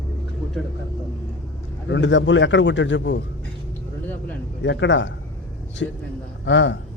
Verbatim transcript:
రెండు దెబ్బలు ఎక్కడ కొట్టాడు చెప్పు? ఎక్కడ?